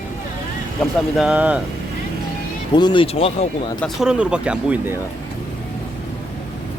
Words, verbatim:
감사합니다. 보는 눈이 정확하구만. 딱 서른으로밖에 안 보인대요.